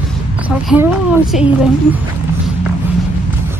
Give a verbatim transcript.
So I came on to Ealing.